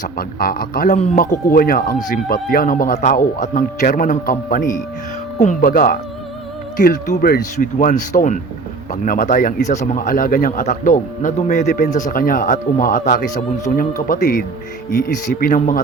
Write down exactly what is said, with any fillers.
Sa pag-aakalang makukuha niya ang simpatya ng mga tao at ng chairman ng company. Kumbaga, kill two birds with one stone. Pag namatay ang isa sa mga alaga niyang attack dog na dumedepensa sa kanya at umaatake sa bunso niyang kapatid, iisipin ng mga